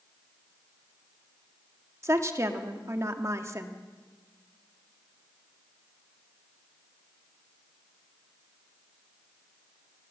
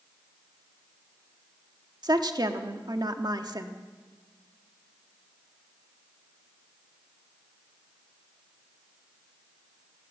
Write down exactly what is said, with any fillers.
Such gentlemen are not my Senate.